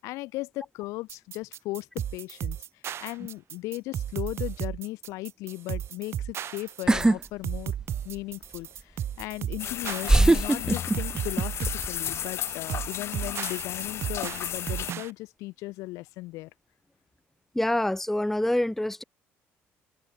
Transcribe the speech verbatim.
And I guess the curves just force the patience, and they just slow the journey slightly but makes it safer and offer more meaningful. And engineers may not just think philosophically, but uh, even when designing curves, but the result just teaches a lesson there. Yeah, so another interesting